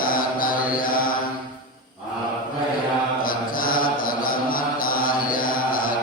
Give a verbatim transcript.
ตาตายา